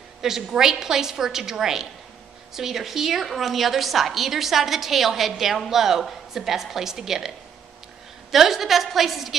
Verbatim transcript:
there's a great place for it to drain. So either here or on the other side, either side of the tail head down low is the best place to give it. Those are the best places to give